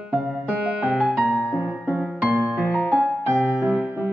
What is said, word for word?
(no speech)